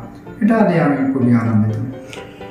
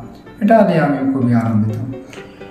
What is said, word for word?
এটা নিয়ে আমি খুবই আনন্দিত।